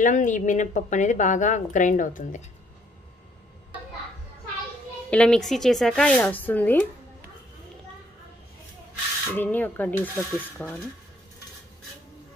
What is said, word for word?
బెల్లం ఈ మినపప్పు అనేది బాగా గ్రైండ్ అవుతుంది. ఇలా మిక్సీ చేశాక ఇలా వస్తుంది. దీన్ని ఒక డీస్లో తీసుకోవాలి.